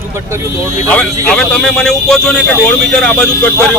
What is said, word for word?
હવે તમે મને એવું કહો છો ને કે દોઢ મીટર આ બાજુ કટ કર્યું,